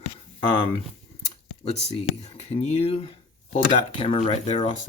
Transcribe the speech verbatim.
Um, let's see. Can you hold that camera right there also?